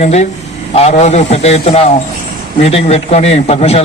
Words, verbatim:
ఆ రోజు పెద్ద ఎత్తున మీటింగ్ పెట్టుకొని పద్మశాలి